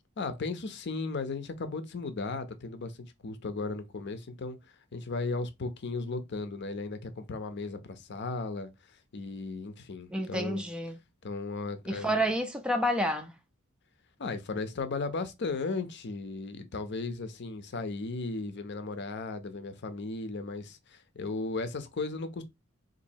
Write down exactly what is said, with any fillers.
Ah, penso sim, mas a gente acabou de se mudar, tá tendo bastante custo agora no começo, então a gente vai aos pouquinhos lotando, né? Ele ainda quer comprar uma mesa para sala e, enfim, então, Entendi. então E fora isso, trabalhar. ah, e fora isso, trabalhar bastante, e talvez, assim, sair, ver minha namorada, ver minha família, mas eu, essas coisas eu não